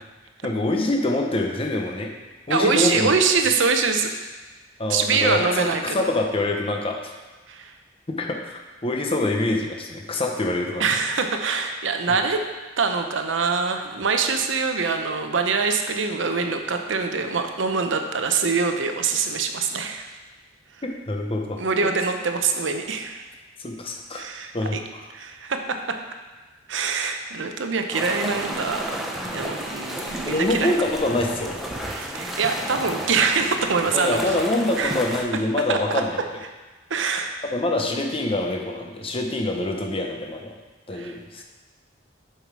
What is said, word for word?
なんか美味しいと思ってるんですね、でもね。美味あ、しい美味しい、美と思ってるんです。味しいです、美味しいです。あ私あ、なんかね、ビールは飲め草、ないけど。草とかって言われるとなんか、なんか、美味しそうなイメージがしてね、草って言われるとなんか、いや、慣れたのかな。毎週水曜日、あの、バニラアイスクリームが上に乗っかってるんで、まあ、飲むんだったら水曜日をおすすめしますね。なるほど。無料で乗ってます、上に。そっかそっか。うん。はい。ルートビア嫌いなんだ。いや、なんで嫌い。僕飲んだことはないっすよ。いや、多分嫌いだと思います。あの、まだ、まだ飲んだことはないんで、まだわかんない。あとまだシュレティンガーの猫なんで、シュレティンガーのルートビアなんでまだ大丈夫です。